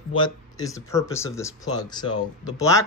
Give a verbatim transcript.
what is the purpose of this plug. So the black